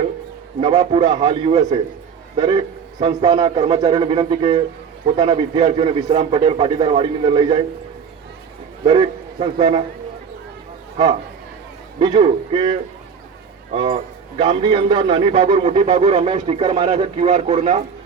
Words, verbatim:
નવાપુરા હાલ યુએસએ દરેક સંસ્થાના કર્મચારીઓને વિનંતી કે પોતાના વિદ્યાર્થીઓને વિશ્રામ પટેલ પાટીદાર વાડીની અંદર લઈ જાય. દરેક સંસ્થાના હા બીજું કે ગામની અંદર નાની ભાગોર મોટી ભાગોર અમે સ્ટીકર માર્યા છે ક્યુઆર કોડના.